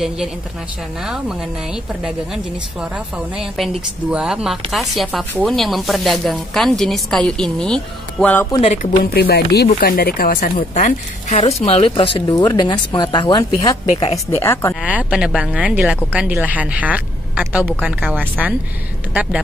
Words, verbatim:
Perjanjian internasional mengenai perdagangan jenis flora fauna yang Appendix dua, maka siapapun yang memperdagangkan jenis kayu ini, walaupun dari kebun pribadi bukan dari kawasan hutan, harus melalui prosedur dengan sepengetahuan pihak B K S D A. Penebangan dilakukan di lahan hak atau bukan kawasan, tetap dapat